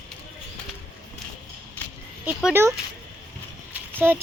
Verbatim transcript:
ఇప్పుడు సో